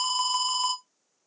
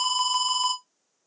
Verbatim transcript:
(no speech)